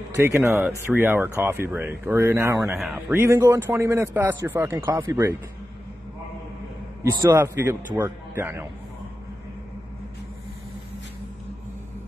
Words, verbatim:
taking a three hour coffee break or an hour and a half, or even going twenty minutes past your fucking coffee break, you still have to get to work, Daniel.